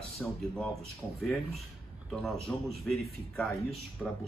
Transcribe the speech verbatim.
de novos convênios, então nós vamos verificar isso para